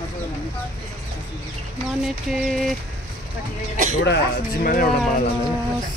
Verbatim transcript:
Monetary.